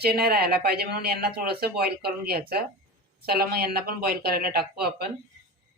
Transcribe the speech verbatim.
नाही राहायला पाहिजे म्हणून यांना थोडंसं बॉईल करून घ्यायचं. चला मग यांना पण बॉईल करायला टाकू आपण.